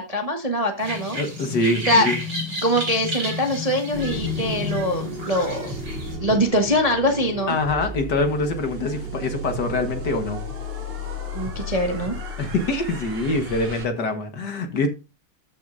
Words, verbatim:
La trama suena bacana, ¿no? Sí. O sea, como que se metan los sueños y que lo, lo, los distorsiona, algo así, ¿no? Ajá, y todo el mundo se pregunta si eso pasó realmente o no. Qué chévere, ¿no? Sí, es tremenda trama.